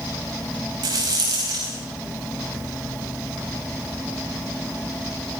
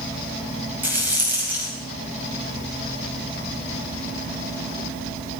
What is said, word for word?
(no speech)